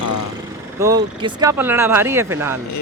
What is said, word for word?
हाँ, तो किसका पलड़ा भारी है फिलहाल?